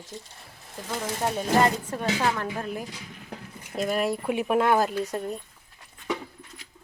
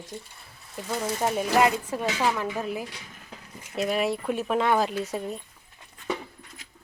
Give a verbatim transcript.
ते भरून चाललेलं गाडीत सगळं सामान भरले. हे बघा ही खुली पण आवरली सगळी.